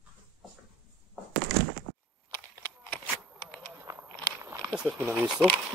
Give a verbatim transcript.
Jesteśmy na miejscu.